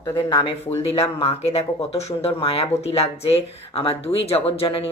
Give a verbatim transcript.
তোদের নামে ফুল দিলাম। মাকে দেখো কত সুন্দর মায়াবতী লাগছে, আমার দুই জগৎজননী